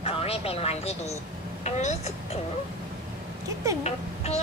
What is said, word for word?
ขอให้เป็นวันที่ดีอันนี้คิดถึงคิดถึง